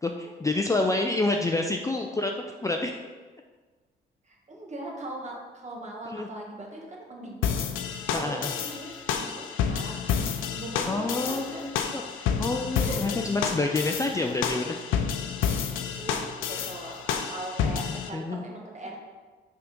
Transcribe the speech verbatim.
Jadi selama ini imajinasiku kurang tepat berarti? Enggak, kalau ma kalau Malang Hmm. apalagi Batu itu kan emang dingin. Heeh Kalau heeh. sini Oh. Oh, ternyata cuma sebagiannya saja berarti itu? Iya, betul. Kalau kayak misalkan Hmm. emang ke daerah